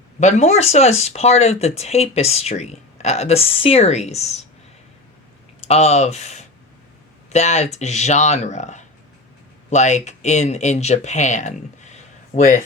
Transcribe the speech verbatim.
but more so as part of the tapestry, uh, the series of that genre, like in in Japan, with